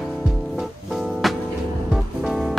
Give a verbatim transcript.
(no speech)